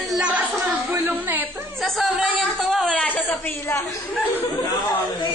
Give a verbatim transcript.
Lakas ng gulong na ito. Sa sobrang yung tuwa, wala siya sa pila.